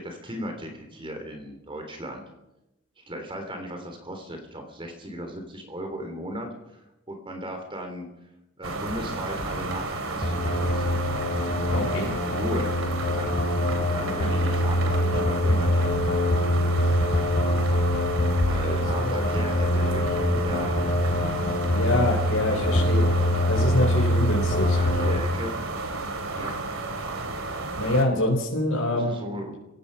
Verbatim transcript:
das Klimaticket hier in Deutschland. Ich, gl- ich weiß gar nicht, was das kostet. Ich glaube sechzig oder siebzig Euro im Monat. Und man darf dann äh, bundesweit alle Nahverkehrszüge nutzen. Und auch in Ruhe. Dann, dann will ich nicht haben, kann ich immer immer weil Nahverkehr, der will wirklich wieder. Ja, ja, ich verstehe. Das ist natürlich ungünstig. Naja, ansonsten, Also ähm, so